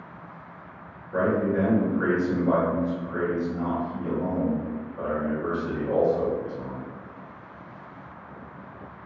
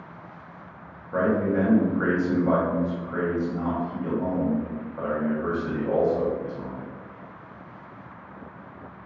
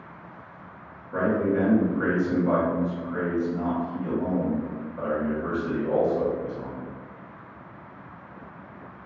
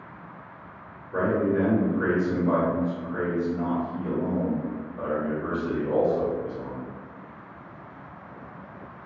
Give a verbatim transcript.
Rightly then we praise him by whose praise not he alone, but our university also goes on.